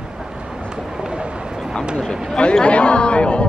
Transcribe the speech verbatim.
他们的水平。哎呦，没有。